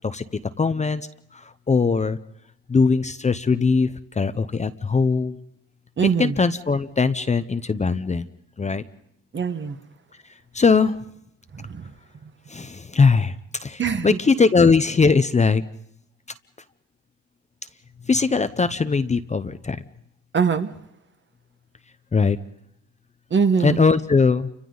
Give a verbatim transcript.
toxic tita comments, or doing stress relief, karaoke at home. It can Mm-hmm. transform tension into bonding, right? Yeah, yeah. So, ay, my key takeaways here is like physical attraction may deep over time, Uh-huh. right? And Mm-hmm. also